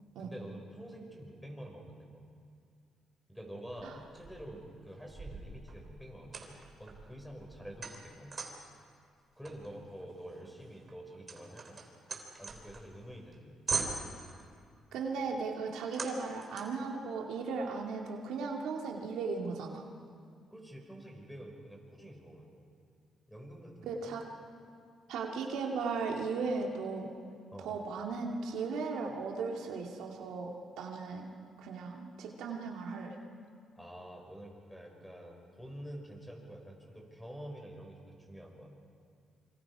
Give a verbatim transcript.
근데 어. 너는 평생 총 육백만 원만 받는 거야. 그러니까 너가 최대로 그 할 수 있는 리미티가 육백만 원이고 넌 그 이상으로 잘해도 육백만 원. 그래도 너가 더 너가 열심히 너 자기 개발을 해봐. 나는 그게 되게 의문이 되는데. 근데 내가 자기 개발 안 하고 일을 안 해도 그냥 평생 이백인 거잖아. 그렇지. 평생 이백은 그냥 꾸준히 써먹는 거. 연금 같은 그 자, 자기 개발 이외에도 어. 더 많은 기회를 얻을 수 있어서 나는 그냥 직장 생활 할래. 아, 너는 그러니까 약간 돈은 괜찮고 약간 좀 더 경험이나 이런 게 좀 더 중요한 거야?